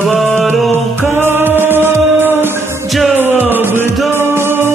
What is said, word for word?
सवालों का जवाब दो।